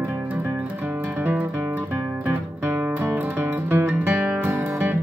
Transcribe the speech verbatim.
(no speech)